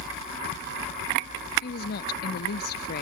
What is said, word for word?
He was not in the least afraid.